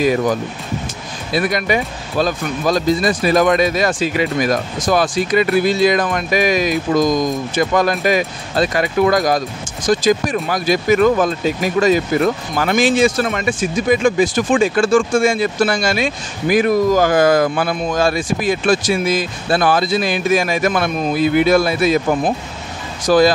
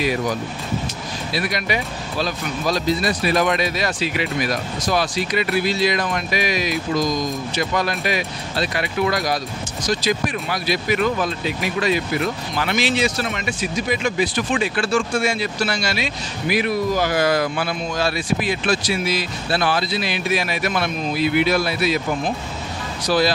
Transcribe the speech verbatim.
చేయరు వాళ్ళు, ఎందుకంటే వాళ్ళ వాళ్ళ బిజినెస్ నిలబడేదే ఆ సీక్రెట్ మీద. సో ఆ సీక్రెట్ రివీల్ చేయడం అంటే ఇప్పుడు చెప్పాలంటే అది కరెక్ట్ కూడా కాదు. సో చెప్పిర్రు, మాకు చెప్పిర్రు, వాళ్ళ టెక్నిక్ కూడా చెప్పిర్రు. మనం ఏం చేస్తున్నాం అంటే సిద్దిపేటలో బెస్ట్ ఫుడ్ ఎక్కడ దొరుకుతుంది అని చెప్తున్నాం, కానీ మీరు మనము ఆ రెసిపీ ఎట్లొచ్చింది, దాని ఆరిజిన్ ఏంటిది అని అయితే మనము ఈ వీడియోలో అయితే చెప్పాము. సో